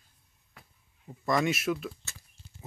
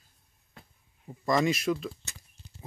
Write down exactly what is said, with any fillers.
वो पानी शुद्ध